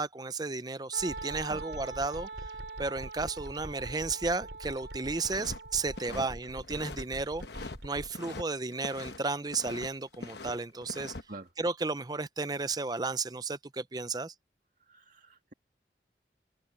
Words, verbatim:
con ese dinero. Sí, tienes algo guardado, pero en caso de una emergencia que lo utilices, se te va y no tienes dinero, no hay flujo de dinero entrando y saliendo como tal. Entonces, Claro. creo que lo mejor es tener ese balance. No sé tú qué piensas.